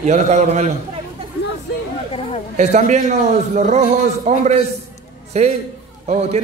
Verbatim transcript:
¿Y dónde está Gormelo? ¿Están bien los, los rojos, hombres? ¿Sí? ¿O tienen